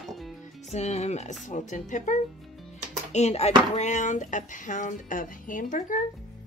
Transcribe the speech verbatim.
some salt and pepper, and I browned a pound of hamburger